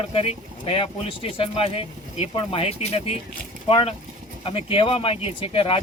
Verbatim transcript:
કરી કયા પોલીસ સ્ટેશનમાં છે એ પણ માહિતી નથી, પણ અમે કહેવા માંગીએ છીએ કે